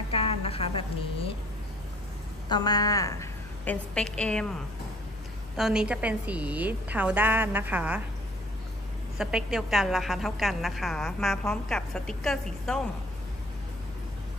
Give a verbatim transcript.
ก้านนะคะแบบนี้ต่อมาเป็นสเปค เอ็ม ตัวนี้จะเป็นสีเทาด้านนะคะสเปคเดียวกันราคาเท่ากันนะคะมาพร้อมกับสติกเกอร์สีส้ม